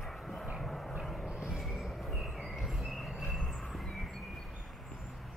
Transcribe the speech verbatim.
(no speech)